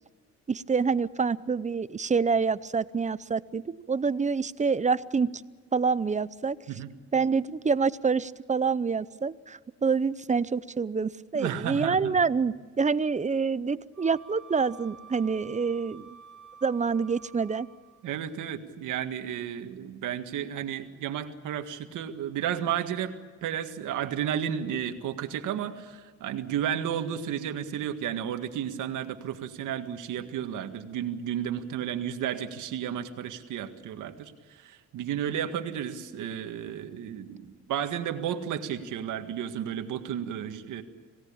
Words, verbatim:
İşte, hani, farklı bir şeyler yapsak, ne yapsak dedik. O da diyor, işte, rafting falan mı yapsak? Hı hı. Ben dedim ki yamaç paraşütü falan mı yapsak? O da dedi sen çok çılgınsın. E yani, ben, hani, eee, dedim yapmak lazım, hani, eee, zamanı geçmeden. Evet, evet. Yani e, bence hani yamaç paraşütü e, biraz macera adrenalin e, kol kaçak ama hani güvenli olduğu sürece mesele yok. Yani oradaki insanlar da profesyonel bu işi yapıyorlardır. Gün, günde muhtemelen yüzlerce kişi yamaç paraşütü yaptırıyorlardır. Bir gün öyle yapabiliriz. E, bazen de botla çekiyorlar biliyorsun böyle botun e,